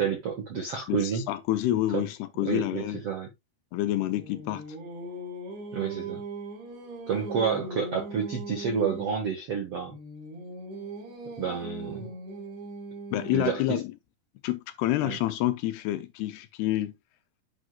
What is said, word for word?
à l'époque de De Sarkozy. Sarkozy, oui, oui, Comme Sarkozy oui, oui, l'avait c'est ça, ouais. avait demandé qu'il parte. Oui, c'est ça. Comme quoi, qu'à petite échelle ou à grande échelle, ben ben, Ben, il les a il a artistes tu tu connais la chanson qui fait qui f qui